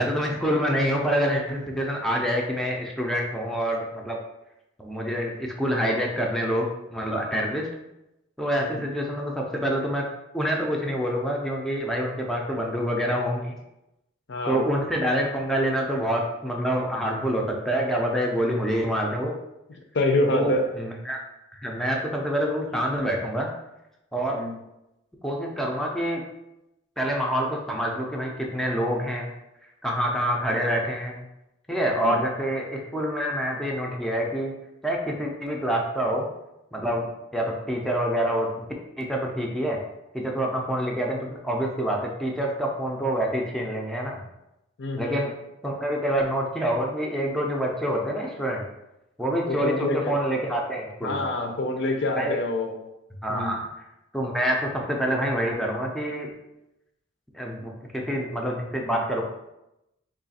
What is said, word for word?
ऐसा तो मैं स्कूल में नहीं हूँ, पर अगर सिचुएशन आ जाए कि मैं स्टूडेंट हूँ और मतलब मुझे स्कूल हाईजैक कर लें लोग, मतलब टेररिस्ट, तो ऐसी सिचुएशन में तो सबसे पहले तो मैं उन्हें तो कुछ नहीं बोलूंगा, क्योंकि भाई उनके पास तो बंदूक वगैरह होंगी। तो हाँ उनसे डायरेक्ट पंगा लेना तो बहुत मतलब हार्मफुल हो सकता है, क्या पता है गोली मुझे ही मार दें वो। सही बात है। तो मैं मैं तो सबसे पहले तो शांत बैठूंगा और हम्म। कोशिश करूंगा कि पहले माहौल को समझ लूं कि भाई कितने लोग हैं, कहाँ कहाँ खड़े बैठे हैं। ठीक है, और हाँ जैसे स्कूल में मैं तो ये नोट किया है कि चाहे किसी भी क्लास का हो, मतलब या तो टीचर वगैरह हो, टीचर तो ठीक ही है, टीचर तो अपना फोन लेके आते हैं तो ऑब्वियस सी बात है टीचर्स का फोन तो वैसे ही छीन लेंगे, है ना। हम्म हम्म। लेकिन तुमने भी कई बार नोट किया होगा कि एक दो जो बच्चे होते हैं ना स्टूडेंट, वो भी चोरी फोन छुप के लेके। फोन लेके आते हैं स्कूल में। हाँ फोन लेके भाई आते हैं वो। हम्म। हाँ, तो मैं तो सबसे पहले भाई वही करूंगा कि अ, किसी मतलब जिससे बात करूँ